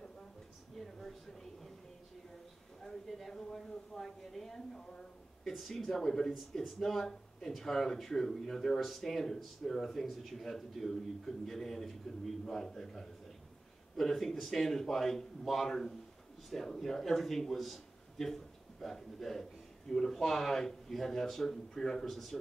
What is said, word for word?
University in these years? I mean, did everyone who applied get in, or? It seems that way, but it's it's not entirely true. You know, there are standards. There are things that you had to do. You couldn't get in if you couldn't read and write, that kind of thing. But I think the standards by modern standards, you know, everything was different back in the day. You would apply, you had to have certain prerequisites, certain